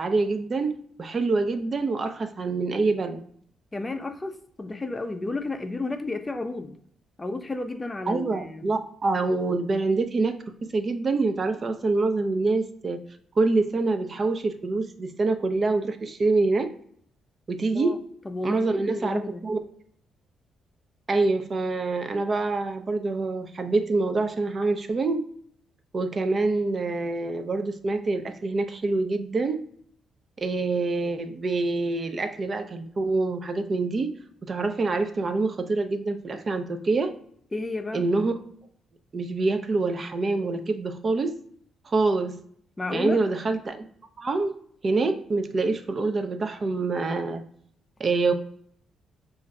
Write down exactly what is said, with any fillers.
عالية جدا وحلوة جدا وأرخص عن من أي بلد. كمان ارخص؟ طب ده حلو قوي. بيقولوا لك انا بيقولوا هناك بيبقى فيه عروض، عروض حلوه جدا على ال... أيوة، لا والبراندات هناك رخيصة جدا. يعني تعرفي أصلا معظم الناس كل سنة بتحوش الفلوس للسنة كلها وتروح تشتري من هناك وتيجي. اه طب والله معظم حلو الناس أعرفها جدا. كده. أيوة، فأنا بقى برضو حبيت الموضوع عشان هعمل شوبينج. وكمان آه، برضو سمعت الأكل هناك حلو جدا. آه، بالأكل بقى كلحوم وحاجات من دي. وتعرفي أنا عرفت معلومة خطيرة جدا في الأكل عن تركيا، ايه هي بقى؟ إنهم مش بياكلوا ولا حمام ولا كبد خالص خالص. يعني انت لو معقوله؟ دخلت أي مطعم هناك متلاقيش في الأوردر بتاعهم آه، آه،